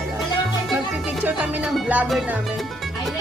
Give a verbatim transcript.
Magpipicture kami ng vlogger namin.